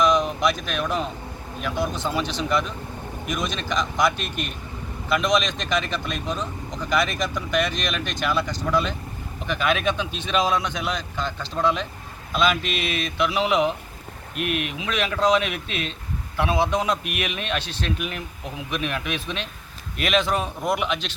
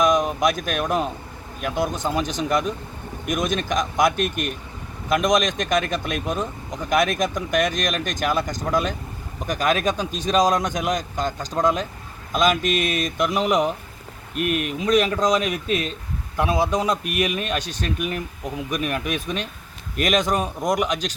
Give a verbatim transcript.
బాధ్యత ఇవ్వడం ఎంతవరకు సమంజసం కాదు. ఈ రోజున పార్టీకి కండువాలు వేస్తే కార్యకర్తలు అయిపోరు. ఒక కార్యకర్తను తయారు చేయాలంటే చాలా కష్టపడాలి, ఒక కార్యకర్తను తీసుకురావాలన్నా చాలా కష్టపడాలి. అలాంటి తరుణంలో ఈ ఉమ్మడి వెంకటరావు అనే వ్యక్తి తన వద్ద ఉన్న పిఎల్ని, అసిస్టెంట్లని ఒక ముగ్గురిని వెంట వేసుకుని ఏలేశ్వరం రూరల్ అధ్యక్షుడు